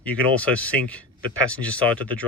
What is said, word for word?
You can also sync the passenger side to the driver.